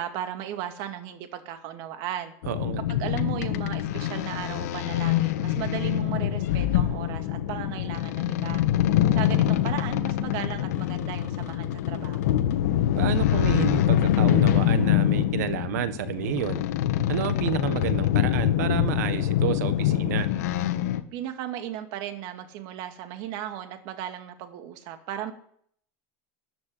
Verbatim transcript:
para maiwasan ang hindi pagkakaunawaan. Oo nga. Kapag alam mo yung mga espesyal na araw o panalangin, mas madali mong marerespeto ang oras at pangangailangan ng iba. Sa ganitong paraan, mas magalang at maganda yung samahan sa trabaho. Paano kung may hindi pagkakaunawaan na may kinalaman sa relihiyon? Ano ang pinakamagandang paraan para maayos ito sa opisina? Pinakamainam pa rin na magsimula sa mahinahon at magalang na pag-uusap para